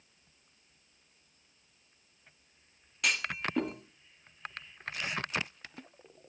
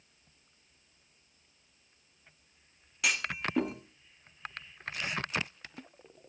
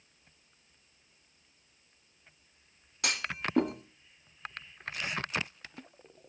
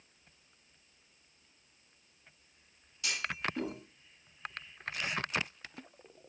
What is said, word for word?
(no speech)